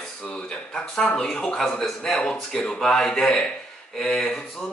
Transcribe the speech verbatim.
数じゃたくさんの色数ですねをつける場合で、えー、普通